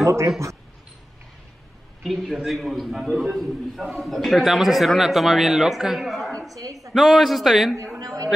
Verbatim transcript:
No tiempo. Ahorita vamos a hacer una toma bien loca. No, eso está bien.